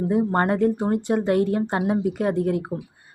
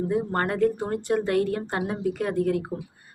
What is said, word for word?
மனதில் துணிச்சல், தைரியம், தன்னம்பிக்கை அதிகரிக்கும்.